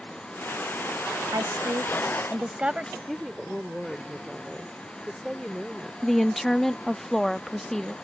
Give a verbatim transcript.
I stooped and discovered... Excuse me, but one word, Miss Lovelace. Just so you know... The interment of Flora proceeded.